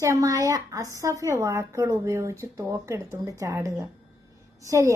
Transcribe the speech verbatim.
തുച്ഛമായ അസഭ്യ വാക്കുകൾ ഉപയോഗിച്ച് തോക്കെടുത്തുകൊണ്ട് ചാടുക. ശരി.